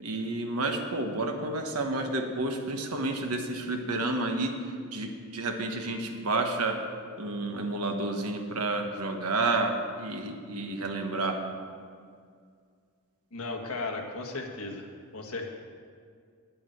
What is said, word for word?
E, mas, pô, bora conversar mais depois, principalmente desses fliperama aí. De, de repente a gente baixa um emuladorzinho pra jogar e, e relembrar. Não, cara, com certeza. Com certeza.